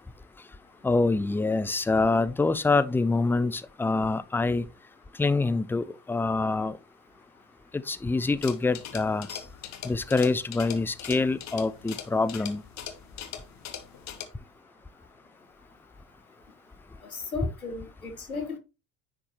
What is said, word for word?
Oh, yes, uh, those are the moments uh, I cling into. Uh, it's easy to get uh, discouraged by the scale of the problem. So true. It's like